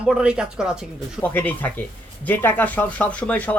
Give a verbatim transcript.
embroidery কাজ করা আছে কিন্তু পকেটেই থাকে, যে টাকা সব সব সময় সব